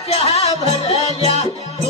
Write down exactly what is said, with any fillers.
चहा भरल्या